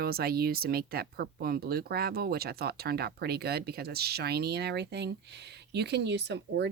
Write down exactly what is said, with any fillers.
I used to make that purple and blue gravel, which I thought turned out pretty good because it's shiny and everything. You can use some ordinary